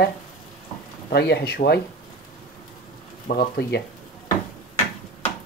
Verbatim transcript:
تريح شوي بغطيه.